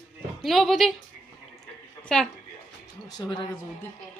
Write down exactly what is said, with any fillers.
no বৌদি চা সবাই আগে বৌদি